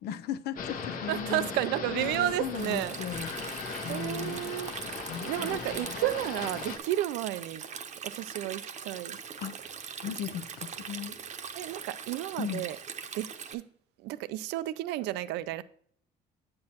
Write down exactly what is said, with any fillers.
ちょっと微あ、妙。確かになんか微妙でそうなんですすね。よ。へえ。でもなんか行くならできる前に私は行きたい。あ、マジですか、それ。え、なんか今うん。まででいなんか一生できないんじゃないかみたいな